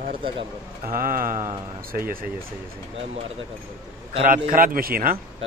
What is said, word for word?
मारता काम करता। हाँ सही है सही है सही है सही। मैं मारता काम करता। खराद खराद मशीन। हाँ